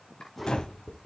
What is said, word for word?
(no speech)